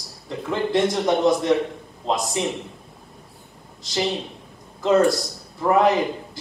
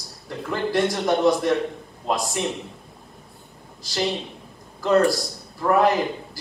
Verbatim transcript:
The great danger that was there was sin, shame, curse, pride,